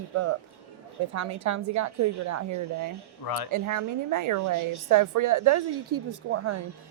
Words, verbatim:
keep up with how many times he got cougared out here today. Right. And how many Mayer weighs. So for those of you keeping score at home,